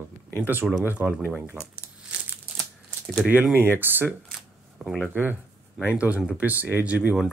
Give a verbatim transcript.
Interest உள்ளவங்க கால் பண்ணி வாங்கிக்கலாம். இது ரியல்மி எக்ஸ் உங்களுக்கு nine thousand rupees eight GB one